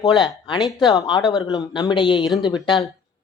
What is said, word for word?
போல அனைத்து ஆடவர்களும் நம்மிடையே இருந்து விட்டால்